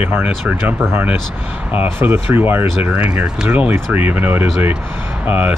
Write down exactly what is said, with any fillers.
harness or a jumper harness uh, for the three wires that are in here, because there's only three, even though it is a uh,